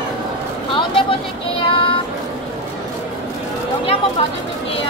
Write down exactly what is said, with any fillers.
가운데 보실게요. 여기 한번 봐주실게요.